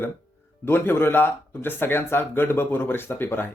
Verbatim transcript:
दोन फेब्रुवारीला तुमच्या सगळ्यांचा गट ब पूर्व परीक्षेचा पेपर आहे.